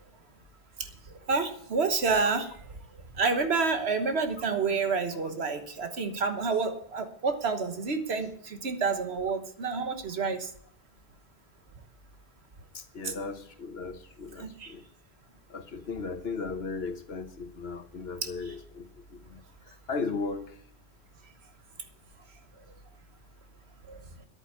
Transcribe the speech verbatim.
Ah, what's yeah? I remember. I remember the time where rice was like, I think how, how what uh, what thousands is it ten, fifteen thousand or what? Now how much is rice? Yeah, that's true. That's true. That's true. That's true. Things are things are very expensive now. Things are very expensive now. How is work?